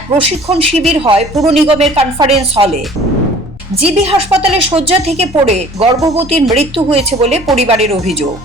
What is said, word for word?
প্রশিক্ষণ শিবির হয় পুর নিগমের কনফারেন্স হলে। জিবি হাসপাতালে শয্যা থেকে পড়ে গর্ভবতীর মৃত্যু হয়েছে বলে পরিবারের অভিযোগ।